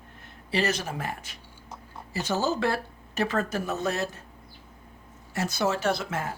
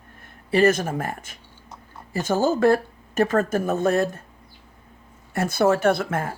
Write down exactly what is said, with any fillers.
it isn't a match. It's a little bit different than the lid, and so it doesn't match.